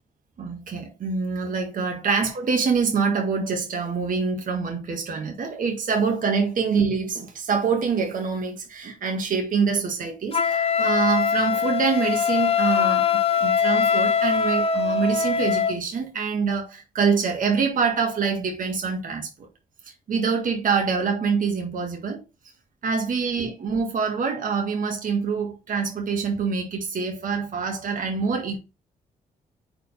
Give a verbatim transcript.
Okay. Mm, like uh, transportation is not about just uh, moving from one place to another. It's about connecting lives, supporting economics, and shaping the societies. Uh, from food and medicine, uh, from food and me- uh, medicine to education and uh, culture. Every part of life depends on transport. Without it, uh, development is impossible. As we move forward, uh, we must improve transportation to make it safer, faster, and more